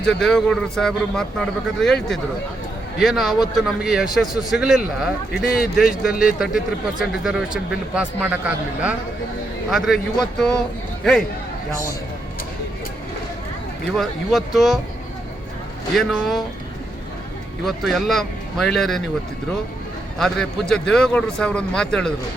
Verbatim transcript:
ದೇವೇಗೌಡರು ಸಾಹೇಬರು ಮಾತನಾಡಬೇಕಾದ್ರೆ ಹೇಳ್ತಿದ್ರು, ಏನು ಅವತ್ತು ನಮಗೆ ಯಶಸ್ಸು ಸಿಗಲಿಲ್ಲ, ಇಡೀ ದೇಶದಲ್ಲಿ thirty three percent reservation bill pass ಮಾಡೋಕ್ಕಾಗಲಿಲ್ಲ. ಆದರೆ ಇವತ್ತು ಏಯ್ ಯಾವ ಇವ ಇವತ್ತು ಏನು ಇವತ್ತು ಎಲ್ಲ ಮಹಿಳೆಯರೇನು ಇವತ್ತಿದ್ರು. ಆದರೆ ಪೂಜ್ಯ ದೇವೇಗೌಡರು ಸಾಹೇಬರು ಒಂದು ಮಾತು ಹೇಳಿದ್ರು,